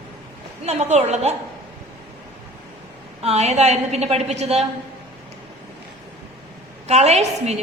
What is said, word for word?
നമുക്ക് ഉള്ളത് ആ ഏതായിരുന്നു പിന്നെ പഠിപ്പിച്ചത്? Colours menu